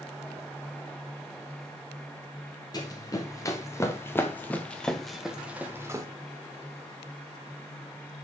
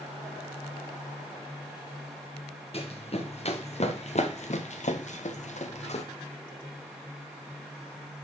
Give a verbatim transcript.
(no speech)